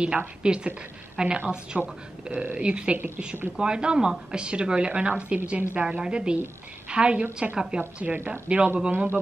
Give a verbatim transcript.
bir tık hani az çok e, yükseklik, düşüklük vardı ama aşırı böyle önemseyebileceğimiz değerlerde değil. Her yıl check-up yaptırırdı. Bir o babamın babamın